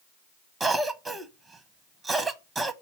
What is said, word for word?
(no speech)